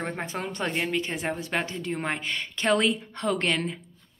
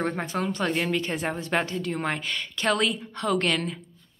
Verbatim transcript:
with my phone plugged in because I was about to do my Kelly Hogan